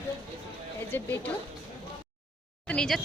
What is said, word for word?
এই যে বেটু নিজের